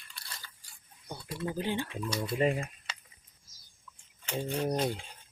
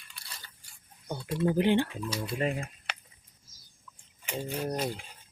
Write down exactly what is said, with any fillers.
โอ้เป็นมือไปเลยนะเป็นมือไปเลยครับเอ้ย